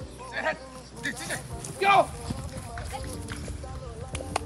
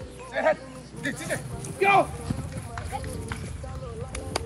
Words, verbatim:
Xe hết. Đi, đi, đi. Vô.